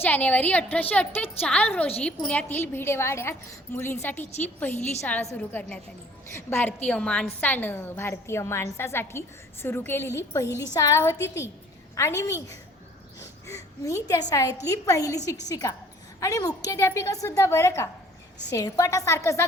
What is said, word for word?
जानेवारी अठराशे अठ्ठेचाळीस रोजी पुण्यातील भिडेवाड्यात मुलींसाठीची पहिली शाळा सुरू करण्यात आली. भारतीय माणसानं भारतीय माणसासाठी सुरू केलेली पहिली शाळा होती ती. आणि मी मी त्या शाळेतली पहिली शिक्षिका आणि मुख्याध्यापिका सुद्धा बरं का. शेळपाटासारखं